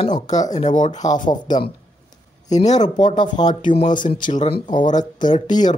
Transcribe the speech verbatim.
can occur in about half of them. In a report of heart tumors in children over a thirty-year